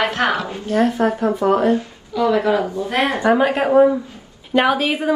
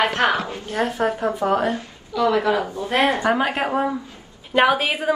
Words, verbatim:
Five pounds? Yeah, five pound forty. Oh my god, I love it. I might get one. Now these are the